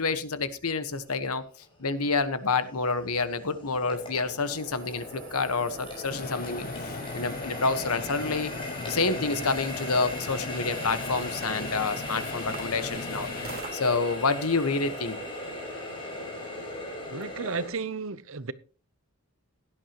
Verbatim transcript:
situations and experiences, like, you know, when we are in a bad mood or we are in a good mood, or if we are searching something in Flipkart or search- searching something in a, in a browser, and suddenly same thing is coming to the social media platforms and uh, smartphone recommendations now. So what do you really think? Like I think